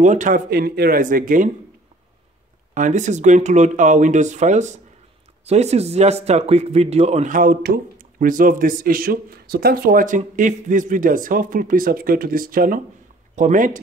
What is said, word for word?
We won't have any errors again. And this is going to load our Windows files. So this is just a quick video on how to resolve this issue. So thanks for watching. If this video is helpful, please subscribe to this channel, comment